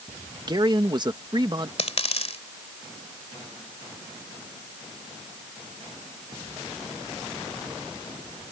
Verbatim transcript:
Garion was a free bod.